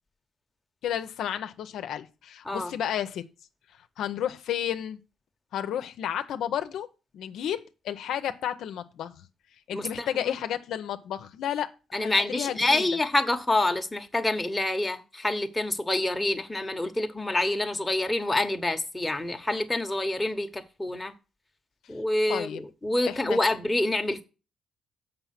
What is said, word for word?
كده لسه معانا حداشر ألف. بصي اه. بقى يا ستي، هنروح فين؟ هنروح لعتبة برضو نجيب الحاجة بتاعت المطبخ. انت محتاجة ايه مستحمل. حاجات للمطبخ؟ لا لا، انا ما عنديش هنشتريها اي جديدة. حاجه خالص، محتاجه مقلايه، حلتين صغيرين، احنا ما انا قلت لك هم العيلين صغيرين وانا بس، يعني حلتين صغيرين بيكفونا و... طيب وك... احنا ك... وابريق نعمل